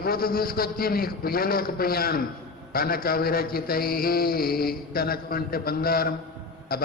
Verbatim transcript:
Itu తీసుకొచ్చి నీకు పుయ్యలేకపోయాను కనక విరచితై కనకం అంటే బంగారం